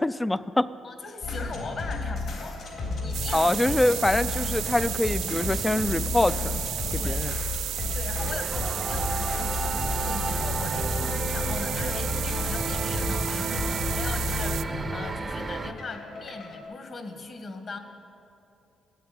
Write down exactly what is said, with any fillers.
是吗？哦，就是巡逻吧，差不多。哦，就是反正就是他就可以，比如说先 report 给别人。对，然后我有时候我然后呢，他还没有就是没有就是呃，就是打电话面你，不是说你去就能当。